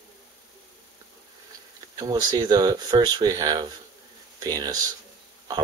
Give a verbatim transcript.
And we'll see the first we have Venus